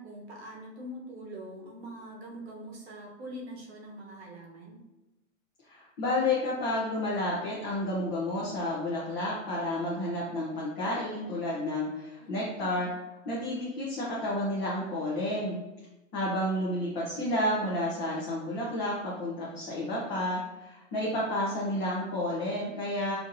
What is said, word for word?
Kung paano tumutulong ang mga gamo-gamo sa pulinasyon ng mga halaman? Bale kapag lumalapit ang gamo-gamo sa bulaklak para maghanap ng pagkain tulad ng Mm. nectar, nadidikit sa katawan nila ang pollen. Habang lumilipad sila mula sa isang bulaklak papunta pa sa iba pa, naipapasa nila ang pollen kaya